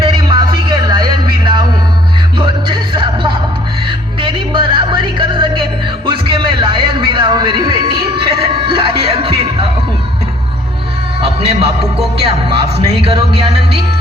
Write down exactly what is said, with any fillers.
तेरी माफी के लायक भी ना हूँ। मुझ जैसा बाप तेरी बराबरी कर सके उसके मैं लायक भी ना हूँ मेरी बेटी, लायक भी ना हूँ। अपने बापू को क्या माफ नहीं करोगी आनंदी?